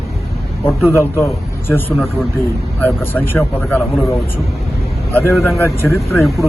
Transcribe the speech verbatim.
పట్టుదలతో చేస్తున్నటువంటి ఆ యొక్క సంక్షేమ పథకాల అమలు కావచ్చు, అదేవిధంగా చరిత్ర ఎప్పుడు